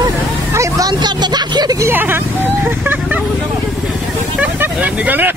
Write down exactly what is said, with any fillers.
बंद कर देगा खिड़कियाँ निकल रहे